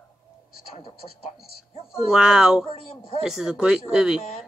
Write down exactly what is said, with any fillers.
It's time to push buttons. Wow, this is a great movie.